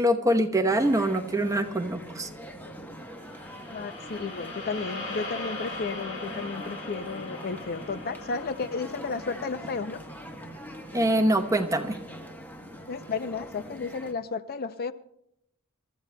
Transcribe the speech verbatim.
Loco literal, no, no quiero nada con locos. Ah, sí, yo también, yo también prefiero, yo también prefiero el feo total. ¿Sabes lo que dicen de la suerte de los feos, no? Eh, no, cuéntame. Es, bueno, ¿sabes qué dicen de la suerte de los feos?